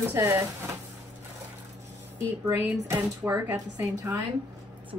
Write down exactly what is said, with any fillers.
to eat brains and twerk at the same time.